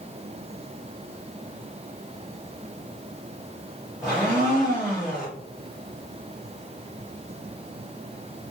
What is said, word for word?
(no speech)